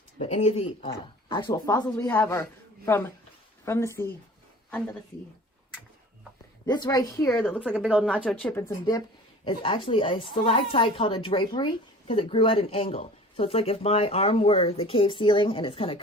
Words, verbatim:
But any of the uh, actual fossils we have are from from the sea, under the sea. This right here that looks like a big old nacho chip and some dip is actually a stalactite called a drapery because it grew at an angle. So it's like if my arm were the cave ceiling and it's kind of